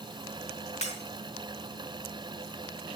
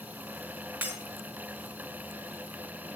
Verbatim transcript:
(no speech)